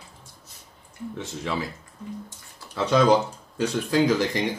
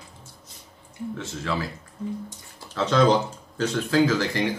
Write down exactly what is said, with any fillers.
This is yummy. Mm. I'll tell you what, this is finger licking